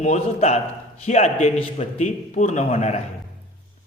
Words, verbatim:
मोजतात ही आद्य निष्पत्ती पूर्ण होणार आहे.